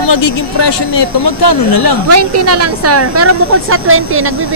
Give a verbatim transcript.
Magiging presyo nito, magkano na lang? twenty na lang, sir. Pero bukod sa twenty, nagbibigay